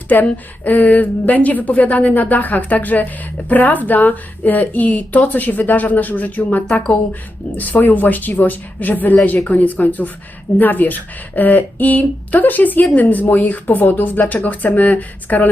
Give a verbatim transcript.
y, będzie wypowiadany na dachach, także prawda y, i to, co się wydarza w naszym życiu, ma taką swoją właściwość, że wylezie koniec końców na wierzch. Y, I to też jest jednym z moich powodów, dlaczego chcemy z Karolem